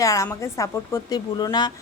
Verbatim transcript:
আর আমাকে সাপোর্ট করতে ভুলো না।